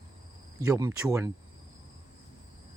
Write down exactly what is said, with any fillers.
ยมชวน